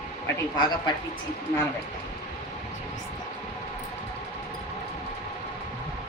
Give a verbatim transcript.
వాటికి బాగా పట్టించి నానబెట్టాలి. చూపిస్తాను.